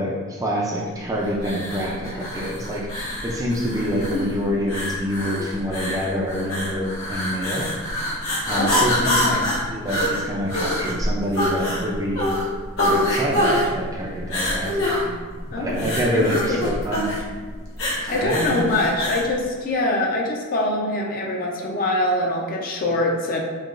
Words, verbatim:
the classic target demographic of his. Like, it seems to be like the majority of his viewers, from what I gather, are younger and male. Um, so do you think that it's kind of captured somebody that would be outside that target demographic? No. Okay. Like other things. Um, I don't know much. I just, yeah, I just follow him every once in a while, and I'll get shorts and